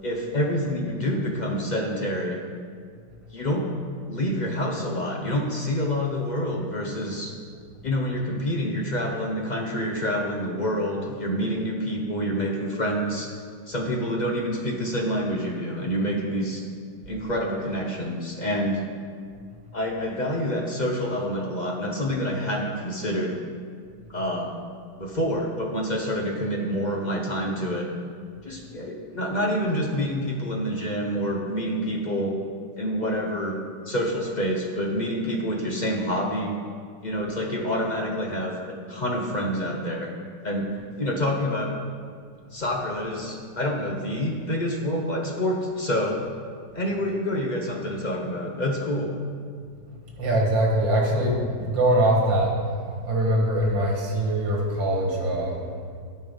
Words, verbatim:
If everything that you do becomes sedentary, you don't leave your house a lot. You don't see a lot of the world versus, you know, when you're competing, you're traveling the country, you're traveling the world, you're meeting new people, you're making friends. Some people that don't even speak the same language you do, and you're making these incredible connections. And I, I value that social element a lot, and that's something that I hadn't considered uh, before, but once I started to commit more of my time to it, just not, not even just meeting people in the gym or meeting people in whatever social space, but meeting people with your same hobby. You know, it's like you automatically have a ton of friends out there. And, you know, talking about soccer, that is, I don't know, the biggest worldwide sport, so anywhere you go, you get something to talk about. That's cool. Yeah, exactly. Actually, going off that, I remember in my senior year of college, uh,